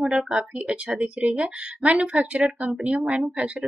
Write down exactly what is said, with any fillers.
Model काफी अच्छा दिख रही है। मैन्युफैक्चरर कंपनी है, मैन्युफैक्चरर